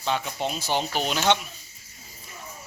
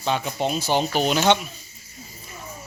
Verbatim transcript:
ปลากระป๋องสองตัวนะครับ